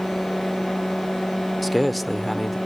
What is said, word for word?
Scarcely. I mean,